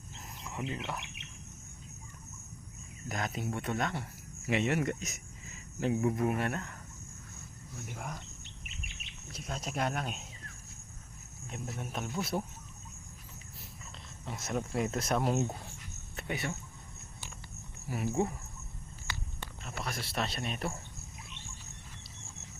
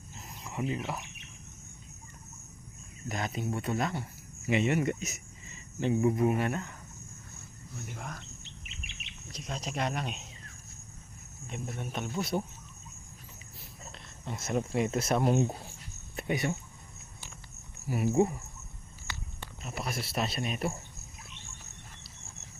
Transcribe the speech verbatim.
O, diba? Dating buto lang. Ngayon guys, nagbubunga na. O, diba? Tsaga-tsaga lang eh. Ganda ng talbos oh. Ang sarap nito sa munggo. Ito guys oh. Munggo. Napakasustansya na ito.